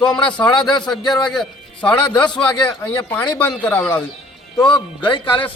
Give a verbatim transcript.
તો હમણાં સાડા દસ અગિયાર વાગે સાડા દસ વાગે અહીંયા પાણી બંધ કરાવડાવ્યું. તો ગઈકાલે